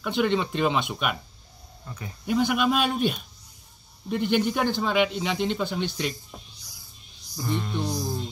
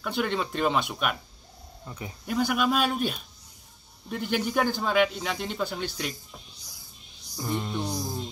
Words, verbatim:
Kan sudah diterima masukan. Oke. Okay. Ya masa nggak malu dia? Udah dijanjikan sama rakyat ini nanti ini pasang listrik. Begitu. Hmm.